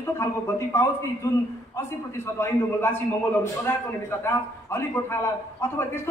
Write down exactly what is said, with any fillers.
यस्तो खालको गति पाओस् कि जुन अस्सी प्रतिशत हिन्दू मूलवासी मंगोलहरू सदाको निमित्त दास हली गोठाला अथवा त्यस्तो